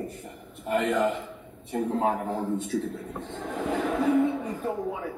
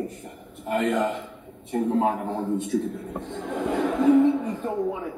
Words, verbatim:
I, uh, changed my mind. I don't want to do the streaker thing anymore. You mean you don't want to